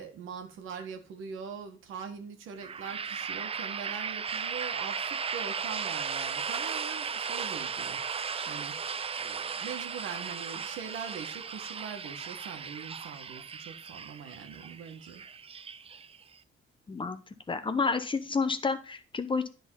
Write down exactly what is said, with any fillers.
mantılar yapılıyor, tahinli çörekler pişiyor, kömbeler yapılıyor. Absürt bir ortam var yani. Tamamen şey değişiyor. Hani mecburen hani şeyler değişiyor, koşullar değişiyor. Sen de uyum sağlıyorsun. Çok sallama yani onu bence. Mantıklı. Ama siz sonuçta ki bu